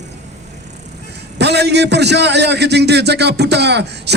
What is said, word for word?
Balai ngi persya ayah kecing dia cakap putar